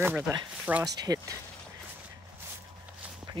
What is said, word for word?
Wherever the frost hit.